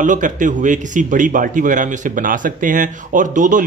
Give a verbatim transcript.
follow करते हुए किसी बड़ी बाल्टी वगैरह में उसे बना सकते हैं और दो दो